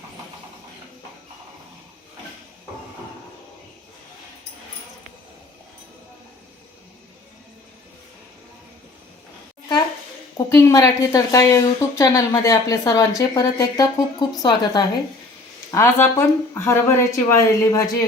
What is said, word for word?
Cooking Marathi तडका या YouTube चॅनलमध्ये आपले सर्वांचे परत एकदा खूप खूप स्वागत आहे। आज आपण हरभऱ्याची वाळलेली भाजी